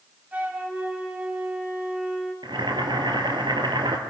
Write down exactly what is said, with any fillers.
(no speech)